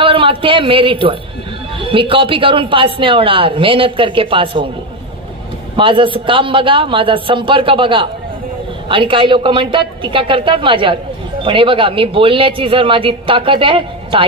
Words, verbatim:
मागते हैं मेरिटवर. मी कॉपी करून पास नाही होणार, मेहनत करके पास होंगी. माझं काम बघा, माझा संपर्क बघा. आणि काही लोक म्हणतात टीका करतात माझ्यावर, पण हे बघा, मी बोलण्याची जर माझी ताकद आहे